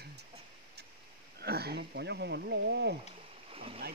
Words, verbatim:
Nó bỏ nhau không mà lo.